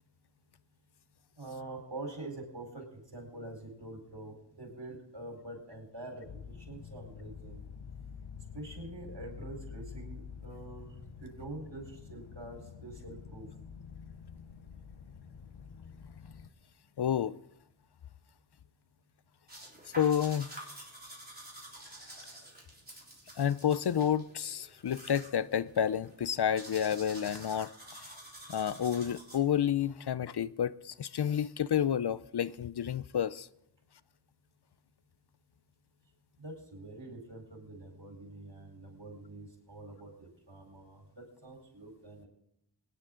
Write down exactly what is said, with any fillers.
Uh, Porsche is a perfect example, as you told, bro. They built uh, but entire reputations on racing, especially endurance racing. Uh, they don't just sell cars; they sell proof. Oh, so and posted roads reflect that like balance beside reliable and not uh, over, overly dramatic, but extremely capable of like enduring first. That's very different from the Lamborghini, and Lamborghini is all about the drama. That sounds low planet.